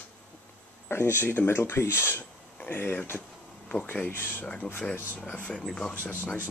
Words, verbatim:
and you see the middle piece uh, of the bookcase. I can fit, I fit my box sets nice and